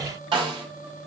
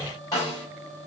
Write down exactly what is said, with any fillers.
(no speech)